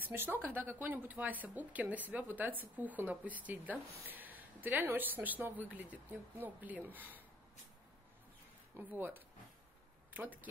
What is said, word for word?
Смешно, когда какой-нибудь Вася Пупкин на себя пытается пуху напустить, да? Это реально очень смешно выглядит. Ну, блин. Вот. Вот такие.